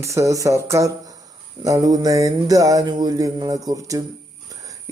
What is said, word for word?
സർക്കാർ നൽകുന്ന എന്ത് ആനുകൂല്യങ്ങളെക്കുറിച്ചും